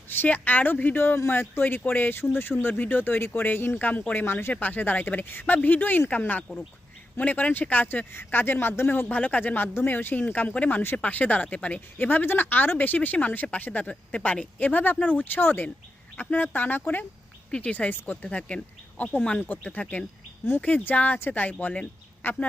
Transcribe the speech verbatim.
সে আরও ভিডিও তৈরি করে সুন্দর সুন্দর ভিডিও তৈরি করে ইনকাম করে মানুষের পাশে দাঁড়াইতে পারে, বা ভিডিও ইনকাম না করুক, মনে করেন সে কাজ কাজের মাধ্যমে হোক, ভালো কাজের মাধ্যমেও সে ইনকাম করে মানুষের পাশে দাঁড়াতে পারে। এভাবে যেন আরও বেশি বেশি মানুষের পাশে দাঁড়াতে পারে, এভাবে আপনারা উৎসাহ দেন। আপনারা তা না করে ক্রিটিসাইজ করতে থাকেন, অপমান করতে থাকেন, মুখে যা আছে তাই বলেন। আপনার